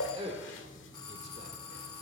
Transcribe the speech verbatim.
Evet.